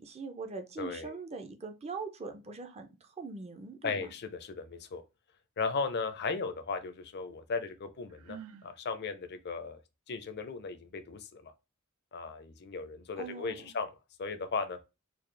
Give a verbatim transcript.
系或者晋对。升的一个标准不是很透明，对哎，吗？是的是的，没错。然后呢，还有的话就是说我在的这个部门呢，啊，上面的这个晋升的路呢已经被堵死了，啊，已经有人坐在这个位置哦。上了。所以的话呢